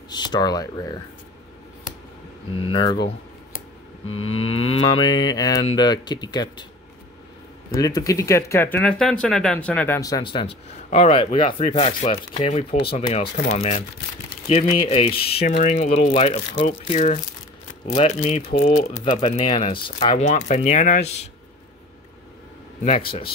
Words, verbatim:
Starlight Rare. Nurgle. Mommy and uh, kitty cat. Little kitty cat cat. And a dance and a dance and a dance, dance, dance. Alright, we got three packs left. Can we pull something else? Come on, man. Give me a shimmering little light of hope here. Let me pull the bananas. I want bananas. Nexus.